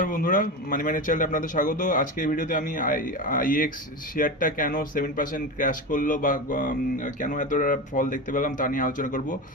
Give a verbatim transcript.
বন্ধুরা মানি মাইনের চ্যানেলে আপনাদের স্বাগত। আজকে এই ভিডিওতে আমি আইএক্স শেয়ারটা কেন সেভেন পার্সেন্ট ক্র্যাশ করলো বা কেন এতটা ফল দেখতে পেলাম তা নিয়ে আলোচনা করব।